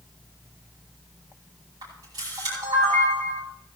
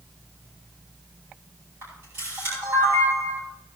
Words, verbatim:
(no speech)